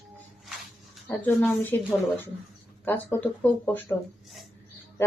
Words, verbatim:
তার জন্য আমি শীত ভালোবাসি না। কাজ করতে খুব কষ্ট হয়।